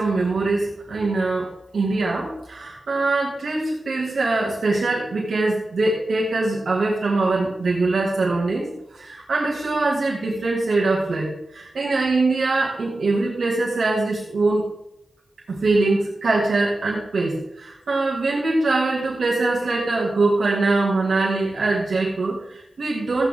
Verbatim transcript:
memories in uh, India. Uh, trips feels uh, special because they take us away from our regular surroundings and show us a different side of life. In uh, India, in every places has its own feelings, culture, and pace. Uh, when we travel to places like uh, Gokarna, Manali, or Jaipur, we don't